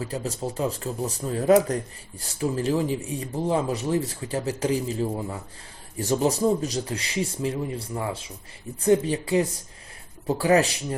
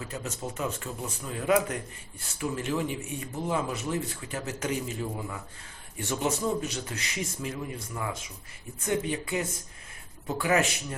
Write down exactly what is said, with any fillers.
Хоча б з Полтавської обласної ради сто мільйонів і була можливість хоча б три мільйона. Із обласного бюджету шість мільйонів з нашого. І це б якесь покращення